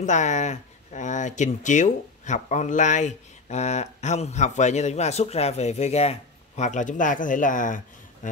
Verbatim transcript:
chúng ta à, trình chiếu học online, à, không học về như là chúng ta xuất ra về Vega, hoặc là chúng ta có thể là